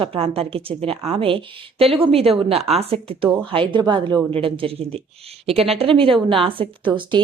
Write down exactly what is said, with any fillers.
రాష్ట్ర ప్రాంతానికి చెందిన ఆమె తెలుగు మీద ఉన్న ఆసక్తితో హైదరాబాద్లో ఉండడం జరిగింది. ఇక నటన మీద ఉన్న ఆసక్తితో స్టేజ్